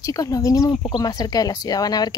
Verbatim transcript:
Chicos, nos vinimos un poco más cerca de la ciudad, van a ver que